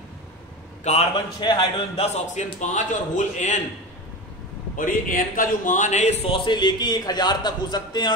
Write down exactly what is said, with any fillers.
Carbon छह, hydrogen दस, oxygen पांच और होल एन। और ये एन का जो मान है ये सौ से लेके एक हजार तक हो सकते हैं।